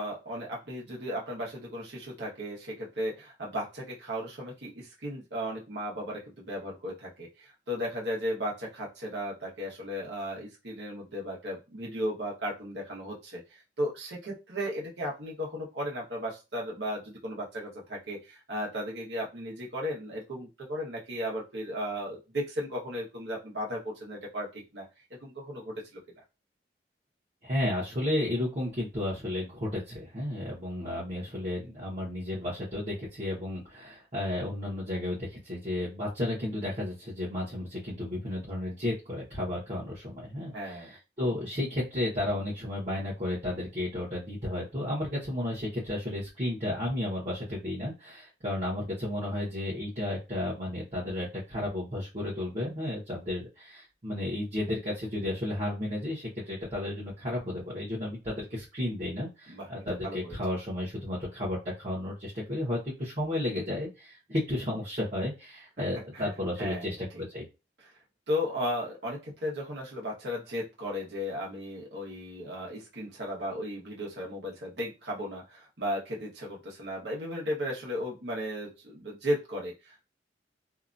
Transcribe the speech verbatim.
আ অনে আপনি যদি আপনার বাসায় যদি কোনো শিশু থাকে, সেক্ষেত্রে আ বাচ্চাকে খাওয়ানোর সময় কি স্ক্রিন আ অনেক মা-বাবারা কিন্তু ব্যবহার করে থাকে। তো দেখা যায় যে বাচ্চা খাচ্ছে না, তাকে আসলে আ স্ক্রিনের মধ্যে বা একটা ভিডিও বা কার্টুন দেখানো হচ্ছে। তো সেক্ষেত্রে এটা কি আপনি কখনো করেন আপনার বাচ্চার বা যদি কোনো বাচ্চা-কাচ্চা থাকে, আ তাদেরকে কি আপনি নিজেই করেন? এরকমটা করেন? নাকি আবার ফির আ দেখছেন কখনো এরকম যে আপনি বাধা করছেন যে এটা করা ঠিক না। এরকম কখনো ঘটেছিল কিনা? হ্যাঁ, আসলে এরকম কিন্তু আসলে ঘটেছে। হ্যাঁ? এবং আমি আসলে আমার নিজের বাসাতেও দেখেছি এবং অ্যা অন্যান্য জায়গায়ও দেখেছি যে বাচ্চারা কিন্তু দেখা যাচ্ছে যে মাঝে, মাঝে কিন্তু বিভিন্ন ধরনের জেদ করে খাবার খাওয়ানোর সময়। হ্যাঁ? হ্যাঁ, তো সেই ক্ষেত্রে তারা অনেক সময় বায়না করে তাদেরকে এটা ওটা দিতে হয়। তো আমার কাছে মনে হয় সেই ক্ষেত্রে আসলে স্ক্রিনটা আমি আমার বাসাতে দেই না। কারণ আমার কাছে মনে হয় যে এইটা একটা মানে তাদের একটা খারাপ অভ্যাস গড়ে তুলবে। হ্যাঁ? যাদের মানে এই জেদের কাছে যদি আসলে হার মেনে যাই, সেক্ষেত্রে এটা তাদের জন্য খারাপ হতে পারে। এজন্য আমি তাদেরকে স্ক্রিন দেই না। বাহ! আ এটা ভালো তাদেরকে করেছেন। খাওয়ার সময় শুধুমাত্র খাবারটা খাওয়ানোর চেষ্টা করি। হয়তো একটু সময় লেগে যায়, একটু সমস্যা হয়। অ্যা তারপর আসলে হ্যাঁ, চেষ্টা ঠিক। করে যাই। তো আ অনেক ক্ষেত্রে যখন আসলে বাচ্চারা জেদ করে যে আমি ওই আ স্ক্রিন ছাড়া বা ওই ভিডিও ছাড়া, মোবাইল ছাড়া দেখ খাবো না বা খেতে ইচ্ছা করতেছে না বা এই বিভিন্ন টাইপের আসলে ও মানে জ জেদ করে।